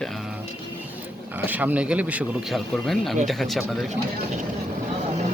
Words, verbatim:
সামনে গেলে বিষয়গুলো খেয়াল করবেন। আমি দেখাচ্ছি আপনাদেরকে।